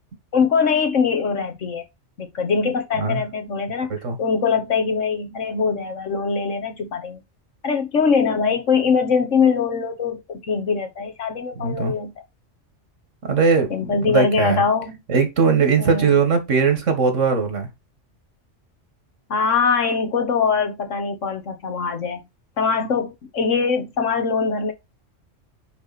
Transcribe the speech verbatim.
उनको नहीं इतनी वो रहती है दिक्कत, जिनके पास पैसे हाँ रहते हैं थोड़े से ना, वही तो। उनको लगता है कि भाई अरे हो जाएगा, लोन ले लेना चुका देंगे। अरे क्यों लेना भाई, कोई इमरजेंसी में लोन लो तो ठीक भी रहता है, शादी में वही कौन तो। लोन लेता है। अरे सिंपल सी पता है करके क्या हटाओ। है, एक तो इन इन सब हम्म। चीजों में ना पेरेंट्स का बहुत बड़ा रोल है। हाँ, इनको तो और पता नहीं कौन सा समाज है। समाज तो, ये समाज लोन भरने